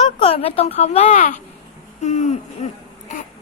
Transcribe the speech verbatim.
ก็กดไปตรงคำว่าอืม